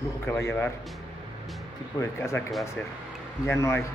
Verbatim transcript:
lujo que va a llevar, tipo de casa que va a ser. Ya no hay